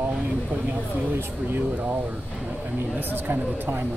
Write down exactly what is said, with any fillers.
Putting out feelers for you at all, or I mean, this is kind of the time